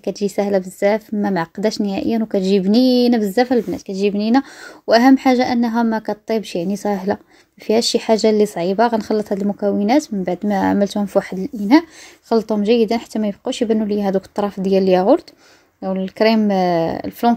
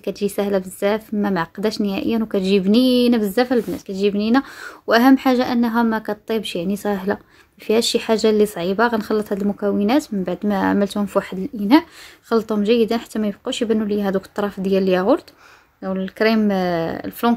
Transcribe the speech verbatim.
كتجي سهله بزاف ما معقداش نهائيا وكتجي بنينه بزاف البنات كتجي بنينه واهم حاجه انها ما كطيبش يعني سهله ما فيهاش شي حاجه اللي صعيبه. غنخلط هاد المكونات من بعد ما عملتهم في واحد الاناء خلطهم جيدا حتى ما يبقاوش يبانوا لي هذوك الطراف ديال الياغورت او الكريم الفلون